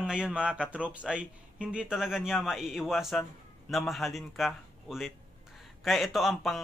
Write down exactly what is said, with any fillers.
Ngayon mga katroops ay hindi talaga niya maiiwasan na mahalin ka ulit. Kaya ito ang pang